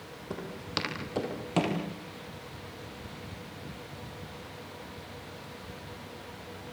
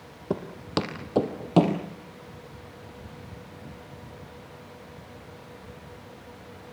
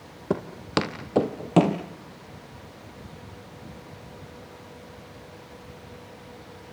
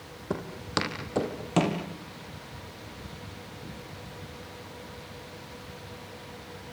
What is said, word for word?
(no speech)